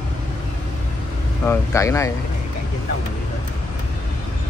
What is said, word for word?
Rồi cày cái này.